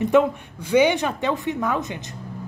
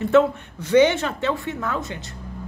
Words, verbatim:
Então, veja até o final, gente.